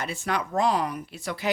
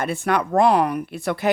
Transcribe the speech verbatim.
It's not wrong. It's okay